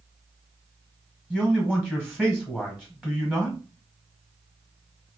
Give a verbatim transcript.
You only want your face watched, do you not?